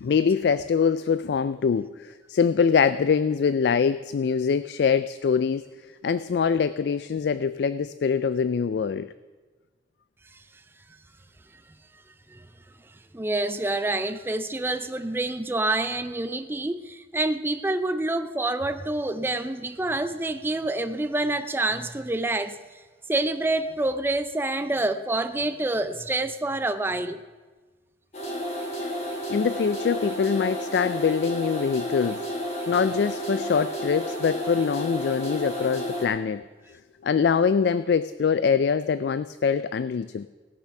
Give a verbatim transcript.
Maybe festivals would form too. Simple gatherings with lights, music, shared stories, and small decorations that reflect the spirit of the new world. Yes, you are right. Festivals would bring joy and unity, and people would look forward to them because they give everyone a chance to relax, celebrate progress, and uh, forget uh, stress for a while. In the future, people might start building new vehicles, not just for short trips but for long journeys across the planet, allowing them to explore areas that once felt unreachable.